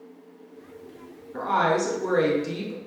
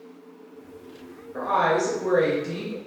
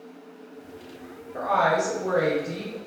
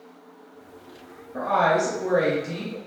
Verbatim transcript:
Her eyes were a deep